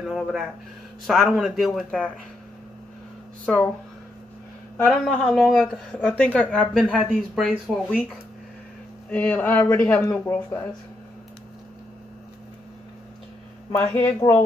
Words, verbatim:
and all of that. So I don't want to deal with that. So I don't know how long I, I think I, I've been had these braids for a week, and I already have new growth, guys. My hair grows